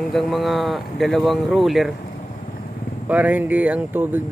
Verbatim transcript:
hanggang mga dalawang roller para hindi ang tubig